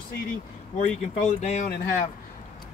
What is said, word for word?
seating, or you can fold it down and have